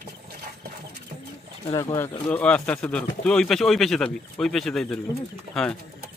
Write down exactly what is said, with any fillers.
দেখো আস্তে আস্তে ধরো, তুই ওই পাশে ওই পাশে যাবি, ওই পাশে যাই ধরবি। হ্যাঁ